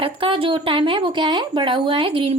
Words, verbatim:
तक का जो टाइम है वो क्या है, बढ़ा हुआ है, ग्रीन